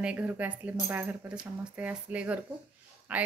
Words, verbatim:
घर को आसले मो बाघर पर समस्ते आसले घर को